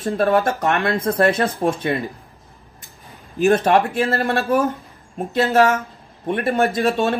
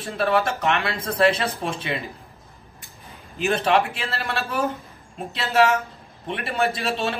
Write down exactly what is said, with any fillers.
వచ్చిన తర్వాత comments suggestions post చేయండి. ఈరోజు టాపిక్ ఏంటంటే మనకు ముఖ్యంగా పులిటి మజ్జిగతోని